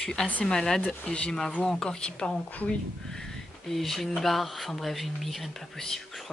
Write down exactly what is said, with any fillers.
Je suis assez malade et j'ai ma voix encore qui part en couille. Et j'ai une barre, enfin bref, j'ai une migraine pas possible. Je crois